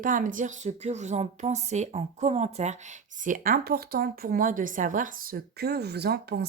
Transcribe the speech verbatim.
pas à me dire ce que vous en pensez en commentaire. C'est important pour moi de savoir ce que vous en pensez.